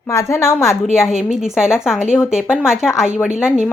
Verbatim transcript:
माझं नाव माधुरी आहे. मी दिसायला चांगली होते, पण माझ्या आई वडिलांनी